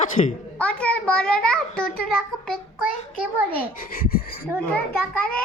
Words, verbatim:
আছে ওটার বড় না দুটো টাকা পেক করে কে বলে দুটো টাকা